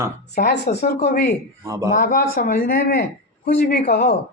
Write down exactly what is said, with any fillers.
सास ससुर को भी माँ बाप समझने में कुछ भी कहो